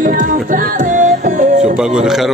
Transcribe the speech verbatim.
Все, погода хорошая.